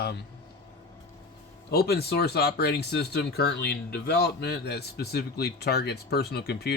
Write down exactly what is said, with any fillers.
Um, open source operating system currently in development that specifically targets personal computers.